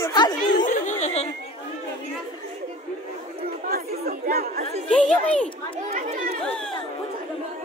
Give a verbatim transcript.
ये ये भाई